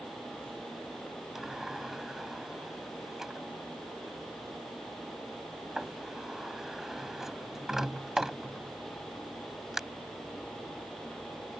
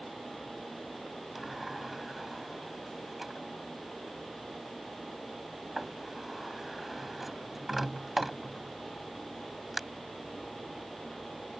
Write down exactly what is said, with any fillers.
(no speech)